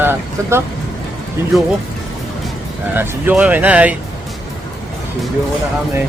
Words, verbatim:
Uh, saan to? Shinjuku. Ah, Shinjuku kami na ay. Shinjuku na kami.